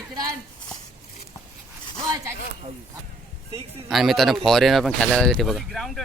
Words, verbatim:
आणि मित्रांनो फॉरेनर पण खेळायला येते बघा.